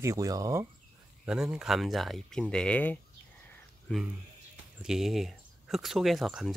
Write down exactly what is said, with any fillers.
이고요. 이거는 감자 잎인데 음, 여기 흙 속에서 감자